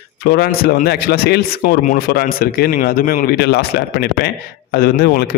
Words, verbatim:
ஃப்ளோரான்ஸில் வந்து ஆக்சுவலாக சேல்ஸ்க்கும் ஒரு மூணு ஃப்ளோரான்ஸ் இருக்குது. நீங்கள் அதுவுமே உங்கள் வீடியோ லாஸ்ட்டில் ஆட் பண்ணியிருப்பேன். அது வந்து உங்களுக்கு